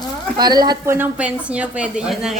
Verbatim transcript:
Para lahat po ng pens nyo, pwede nyo nang